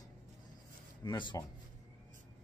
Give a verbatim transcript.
and this one.